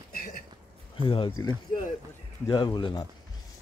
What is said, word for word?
Jai Bholenath.